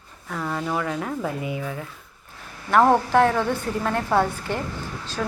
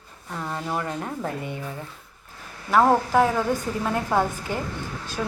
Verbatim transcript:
ನೋಡೋಣ ಬನ್ನಿ. ಇವಾಗ ನಾವು ಹೋಗ್ತಾ ಇರೋದು ಸಿರಿಮನೆ ಫಾಲ್ಸ್ಗೆ.